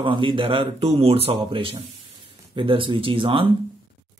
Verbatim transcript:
only there are two modes of operation. Whether switch is on